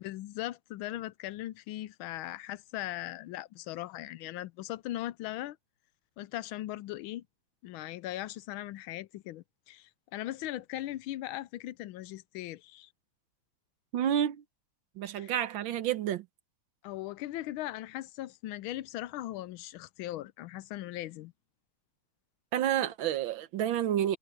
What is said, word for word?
بالظبط ده اللي بتكلم فيه، فحاسة لا بصراحة يعني انا اتبسطت ان هو اتلغى. قلت عشان برضو ايه، ما يضيعش سنة من حياتي كده. انا بس اللي بتكلم فيه بقى فكرة الماجستير. مم. بشجعك عليها جدا. هو كده كده انا حاسة في مجالي بصراحة هو مش اختيار، انا حاسة انه لازم. انا آه، دايما يعني